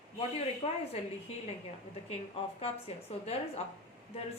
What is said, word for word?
What you require is a healing here with the King of Cups here. So there is up, there is